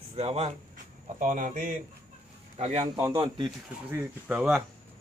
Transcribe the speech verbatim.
sejarawan atau nanti kalian tonton di deskripsi di bawah.